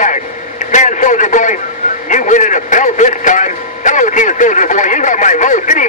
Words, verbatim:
Man, soldier boy, you winning a belt this time. Hello to you, soldier boy. You got my vote. Good evening.